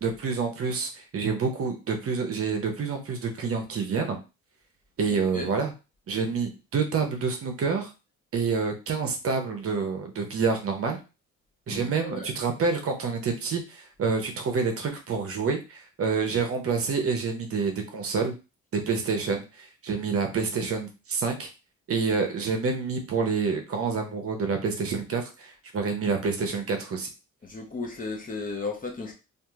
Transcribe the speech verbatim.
de plus en plus, j'ai beaucoup de plus, j'ai de plus en plus de clients qui viennent. Et euh, Ok. voilà, j'ai mis deux tables de snooker et euh, quinze tables de, de billard normal. J'ai même, tu Ouais. te rappelles quand on était petit, euh, tu trouvais des trucs pour jouer. Euh, j'ai remplacé et j'ai mis des, des consoles, des PlayStation. J'ai mis la PlayStation cinq et euh, j'ai même mis pour les grands amoureux de la PlayStation quatre, je m'aurais mis la PlayStation quatre aussi. Du coup, c'est c'est en fait une